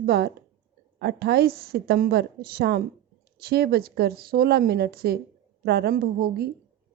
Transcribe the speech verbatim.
बार अट्ठाईस सितंबर शाम छः बजकर सोलह मिनट से प्रारंभ होगी।